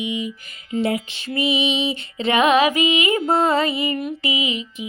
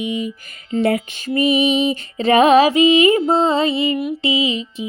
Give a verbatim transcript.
లక్ష్మీ రావి మా ఇంటికి.